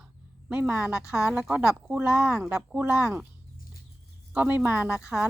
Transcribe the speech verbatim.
ไม่มานะคะแล้วก็ดับคู่ล่างดับคู่ล่างก็ไม่มานะคะ